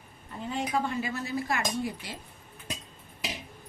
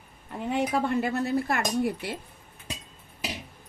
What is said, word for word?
आणि ना एका भांड्यामध्ये मी काढून घेते.